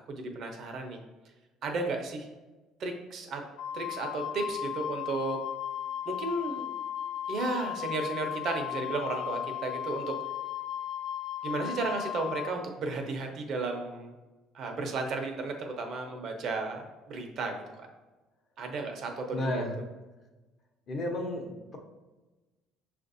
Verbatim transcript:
Aku jadi penasaran nih, ada nggak sih triks at triks atau tips gitu untuk mungkin ya senior-senior kita nih, bisa dibilang orang tua kita gitu, untuk gimana sih cara ngasih tahu mereka untuk berhati-hati dalam, eee, berselancar di internet terutama membaca berita gitu kan. Ada nggak satu atau dua gitu? Nah, ini emang pe